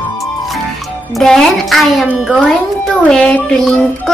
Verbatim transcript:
Then I am going to wear clean clothes.